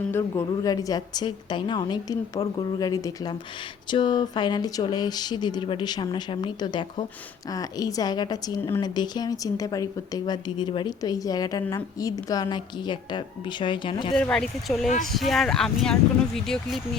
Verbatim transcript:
সুন্দর গরুর গাড়ি যাচ্ছে, তাই না? অনেক দিন পর গরুর গাড়ি দেখলাম। তো ফাইনালি চলে এসেছি দিদির বাড়ির সামনাসামনি। তো দেখো এই জায়গাটা চিন মানে দেখে আমি চিনতে পারি প্রত্যেকবার দিদির বাড়ি। তো এই জায়গাটার নাম ঈদগাঁও না কি একটা বিষয় যেন। দিদির বাড়িতে চলে এসেছি আর আমি আর কোনো ভিডিও ক্লিপ